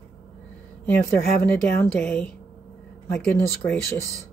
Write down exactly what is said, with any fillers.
And if they're having a down day, my goodness gracious,